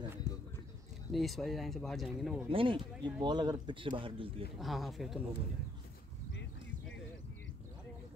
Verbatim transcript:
नहीं इस वाली लाइन से बाहर जाएंगे ना वो। नहीं नहीं ये बॉल अगर पिच से बाहर डलती है तो हाँ हाँ फिर तो नो बॉल है।